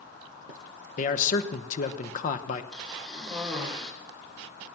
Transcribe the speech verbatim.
They are certain to have been caught by...